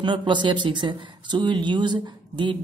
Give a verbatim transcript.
plus f six, so we will use the